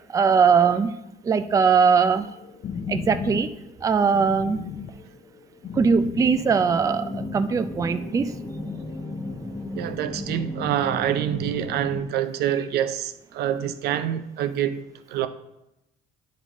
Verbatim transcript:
Um like uh, exactly. Um could you please uh, come to your point, please? Yeah, that's deep uh, identity and culture. Yes, uh, this can uh, get